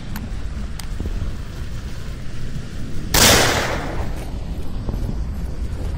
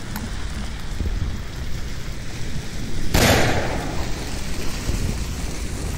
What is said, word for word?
(no speech)